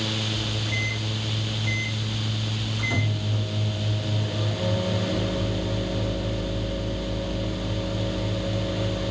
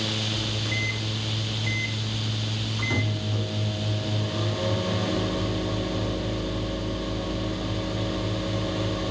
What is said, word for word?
(no speech)